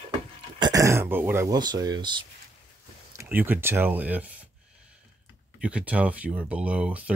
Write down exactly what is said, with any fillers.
But what I will say is, you could tell if you could tell if you were below thirty.